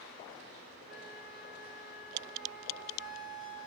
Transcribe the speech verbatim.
(no speech)